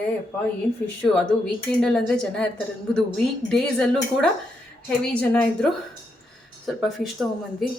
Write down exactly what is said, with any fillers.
ಅಪ್ಪ ಏನು ಫಿಶ್ಶು, ಅದು ವೀಕೆಂಡಲ್ಲಿ ಅಂದರೆ ಜನ ಇರ್ತಾರೆ ಅನ್ಬೋದು, ವೀಕ್ ಡೇಸಲ್ಲೂ ಕೂಡ ಹೆವಿ ಜನ ಇದ್ದರು. ಸ್ವಲ್ಪ ಫಿಶ್ ತೊಗೊಂಬಂದ್ವಿ.